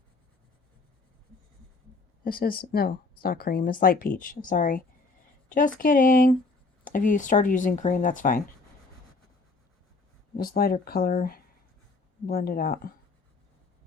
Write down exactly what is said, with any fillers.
This is, no, it's not cream. It's light peach. Sorry. Just kidding. If you start using cream, that's fine. This lighter color, blend it out.